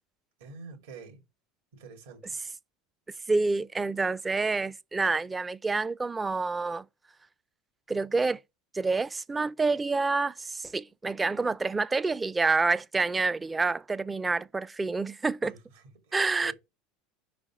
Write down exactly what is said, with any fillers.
Ah, ok, interesante. S- Sí, entonces, nada, ya me quedan como, creo que tres materias, sí, me quedan como tres materias y ya este año debería terminar por fin.